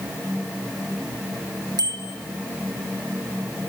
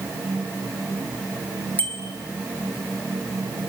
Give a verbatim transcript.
(no speech)